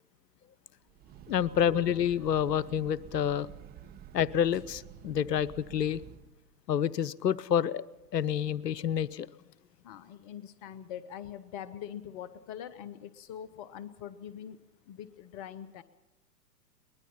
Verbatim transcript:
I'm primarily uh, working with uh, acrylics. They dry quickly, uh, which is good for any impatient nature. Uh, I understand that. I have dabbled into watercolor and it's so for unforgiving with drying time.